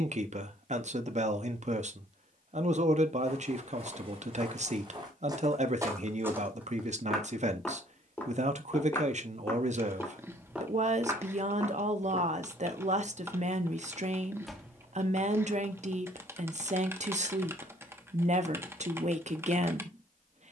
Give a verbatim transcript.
The innkeeper answered the bell in person and was ordered by the chief constable to take a seat and tell everything he knew about the previous night's events, without equivocation or reserve. It was beyond all laws that lust of man restrain. A man drank deep and sank to sleep, never to wake again.